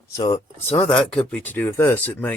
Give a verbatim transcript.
So some of that could be to do with this. It may